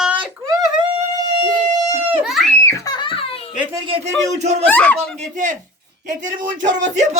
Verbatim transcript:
Getir getir bir un çorbası yapalım getir. Getir bir un çorbası yapalım.